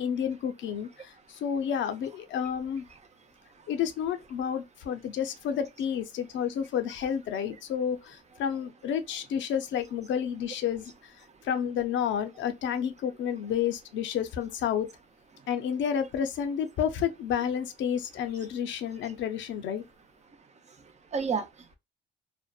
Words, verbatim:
Indian cooking. So yeah, we, um, it is not about for the just for the taste, it's also for the health, right? So from rich dishes like mughali dishes from the north, a tangy coconut based dishes from south, and India represent the perfect balance taste and nutrition and tradition, right? Uh, yeah,